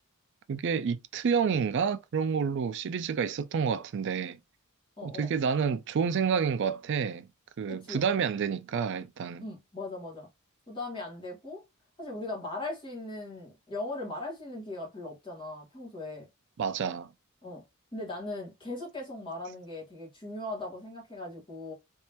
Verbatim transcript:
그게 이트영인가? 그런 걸로 시리즈가 있었던 것 같은데, 어, 어, 되게 어. 나는 좋은 생각인 것 같아. 그, 그치. 부담이 안 되니까, 일단. 응, 맞아, 맞아. 부담이 안 되고, 사실 우리가 말할 수 있는, 영어를 말할 수 있는 기회가 별로 없잖아, 평소에. 맞아. 어. 근데 나는 계속 계속 말하는 게 되게 중요하다고 생각해가지고,